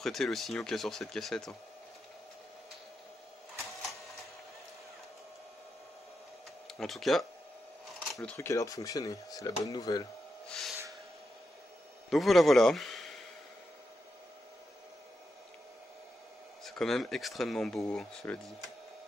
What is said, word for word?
Prêter le signal qu'il y a sur cette cassette. Hein. En tout cas, le truc a l'air de fonctionner, c'est la bonne nouvelle. Donc voilà, voilà. C'est quand même extrêmement beau, cela dit.